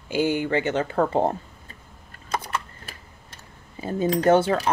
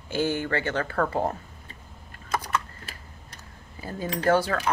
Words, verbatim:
a regular purple. And then those are